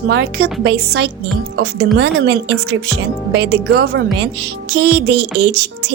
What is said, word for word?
marked by signing of the monument inscription by the government K D H